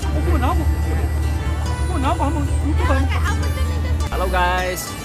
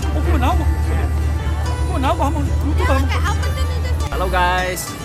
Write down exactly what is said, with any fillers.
Halo guys.